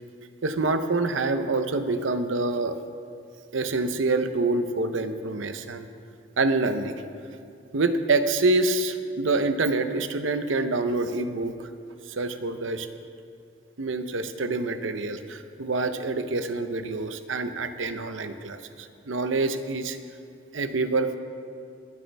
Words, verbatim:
Smartphones have also become the essential tool for the information and learning. With access the internet, student can download ebook, search for the st- means uh, study materials, watch educational videos, and attend online classes. Knowledge is available